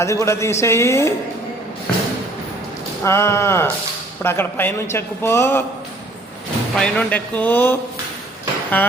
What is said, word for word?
అది కూడా తీసేయి. ఇప్పుడు అక్కడ పైనుంచి ఎక్కుపో, పైనుండి ఎక్కు.